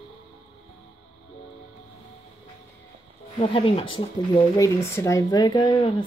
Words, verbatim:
Not having much luck with your readings today, Virgo.